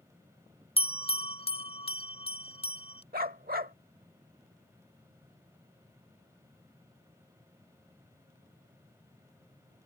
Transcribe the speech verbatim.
(no speech)